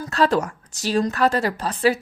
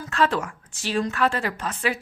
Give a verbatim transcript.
카드와 지금 카드를 봤을